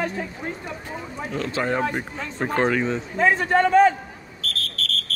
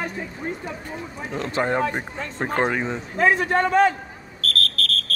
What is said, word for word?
Take three steps forward. I'm sorry, I'm recording this. Ladies and gentlemen,